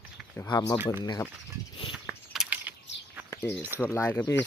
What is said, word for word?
จะพามาเบิ่งนะครับเออส่วนลายก็มี